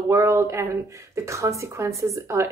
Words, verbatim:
world and the consequences uh,